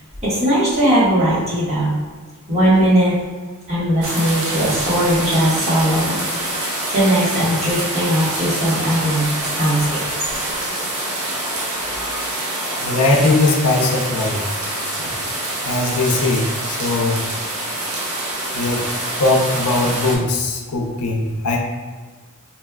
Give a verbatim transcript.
It's nice to have variety though. One minute I'm listening to a soaring jazz solo, the next I'm drifting off to some ambient soundscapes. Variety is the spice of life, as they say. So you talk about books, cooking. I